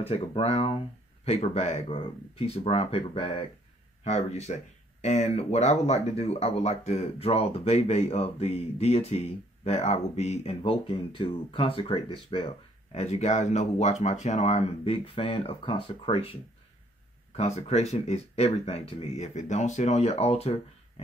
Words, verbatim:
Take a brown paper bag or a piece of brown paper bag, however you say. And what I would like to do, I would like to draw the veve of the deity that I will be invoking to consecrate this spell. As you guys know who watch my channel, I'm a big fan of consecration. Consecration is everything to me. If it don't sit on your altar